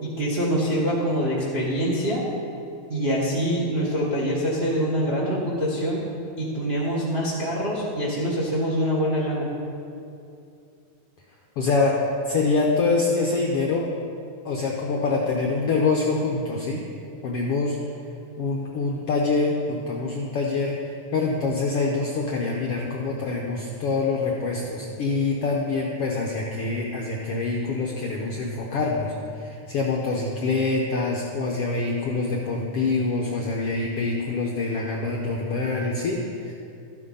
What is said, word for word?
y que eso nos sirva como de experiencia y así nuestro taller se hace de una gran reputación y tuneamos más carros y así nos hacemos una buena lana. O sea, sería entonces ese dinero, o sea, como para tener un negocio juntos, ¿sí? Ponemos un, un taller, montamos un taller, pero entonces ahí nos tocaría mirar cómo traemos todos los repuestos y también pues hacia qué, hacia qué vehículos queremos enfocarnos, si a motocicletas o hacia vehículos deportivos o hacia vehi- vehículos de la gama normal, ¿sí?